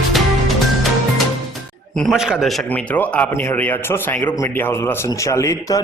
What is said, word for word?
નમસ્કાર દર્શક મિત્રો, આપ નિહાળી રહ્યા છો સાંઈ ગ્રુપ મીડિયા હાઉસ દ્વારા સંચાલિત